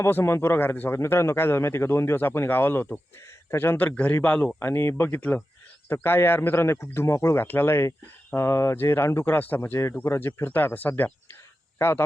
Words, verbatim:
पासून मनपूर्वक हार्दिक स्वागत. मित्रांनो, काय झालं माहिती का, दोन दिवस आपण गावाला होतो, त्याच्यानंतर घरी आलो आणि बघितलं तर काय यार मित्रांनो, खूप धुमाकूळ घातलेला आहे. जे रानडुकरं असतात म्हणजे डुकरं जे फिरतात आता सध्या, काय होतं